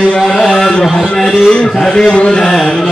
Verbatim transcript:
محمد حبيبنا